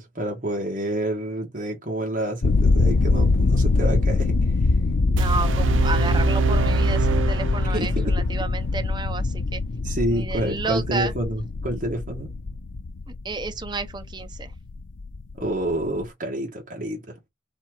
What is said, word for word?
para poder tener como la certeza de que no, no se te va a caer. No, como agarrarlo por mi vida, ese teléfono es relativamente nuevo, así que sí, ni de ¿cuál, loca. ¿Cuál teléfono? ¿Cuál teléfono? Es un iPhone quince. Uf, carito, carito.